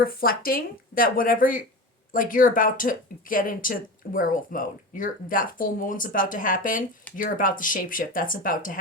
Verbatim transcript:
reflecting that whatever you, like you're about to get into werewolf mode. You're that full moon's about to happen. You're about to shapeshift. That's about to happen.